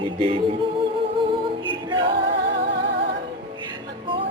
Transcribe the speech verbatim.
ni David.